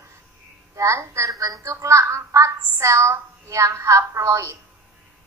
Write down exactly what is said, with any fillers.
dan terbentuklah empat sel yang haploid.